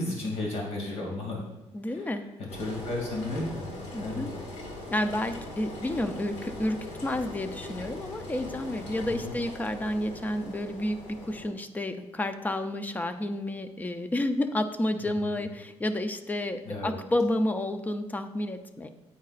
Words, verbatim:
Biz için heyecan verici olmalı. Değil mi? Ya, çocukları sanırım, Hı hı. eee Yani, belki, eee, bilmiyorum, ürkü ürkütmez diye düşünüyorum ama heyecan verici ya da, işte, yukarıdan geçen, böyle, büyük bir kuşun, işte, kartal mı, şahin mi, eee, atmaca mı ya da, işte, Evet. akbaba mı olduğunu tahmin etmek.